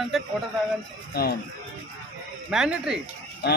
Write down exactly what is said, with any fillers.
అంటే కోట తాగాలి మ్యాండేటరీ